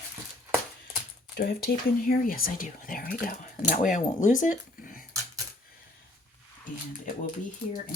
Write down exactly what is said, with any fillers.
Do I have tape in here? Yes, I do. There we go. And that way I won't lose it. And it will be here